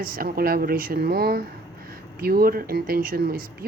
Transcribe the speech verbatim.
Ang collaboration mo, pure, intention mo is pure.